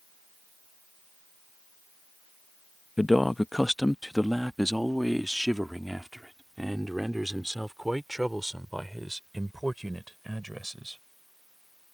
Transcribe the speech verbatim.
The dog, accustomed to the lap, is always shivering after it, and renders himself quite troublesome by his importunate addresses.